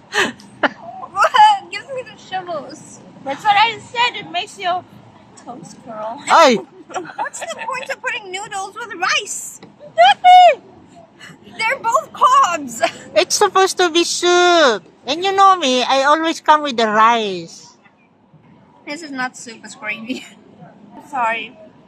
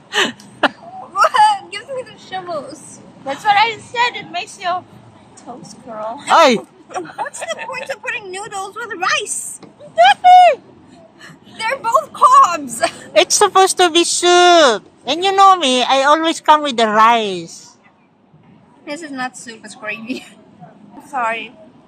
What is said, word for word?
What? Give me the shovels. That's what I said. It makes your toes curl. Hey! What's the point of putting noodles with rice? They're both carbs. It's supposed to be soup. And you know me, I always come with the rice. This is not soup, it's gravy. Sorry.